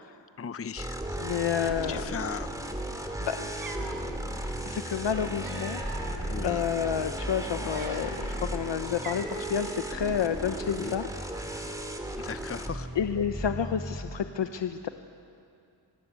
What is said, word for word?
Oui. Mais heu J'ai fait un bah, c'est que malheureusement, Oui. heu, tu vois, genre, heu, je crois qu'on en a déjà parlé, Portugal, c'est très, heu, dolce vita D'accord. et les serveurs aussi sont très dolce vita.